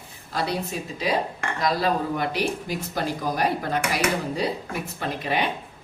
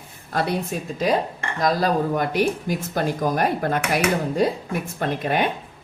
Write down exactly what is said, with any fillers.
அதையும் சேர்த்துட்டு நல்லா ஒரு வாட்டி மிக்ஸ் பண்ணிக்கோங்க. இப்போ நான் கையில் வந்து மிக்ஸ் பண்ணிக்கிறேன்.